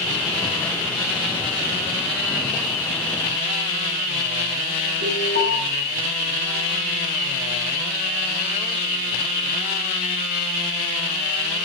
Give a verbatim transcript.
(no speech)